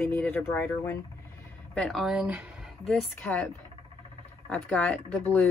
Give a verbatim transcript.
They needed a brighter one. But on this cup, I've got the blue